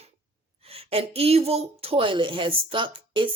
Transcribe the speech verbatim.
An evil toilet has stuck its